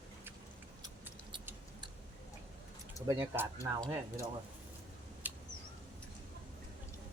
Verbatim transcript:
บรรยากาศหนาวแห้งพี่น้อง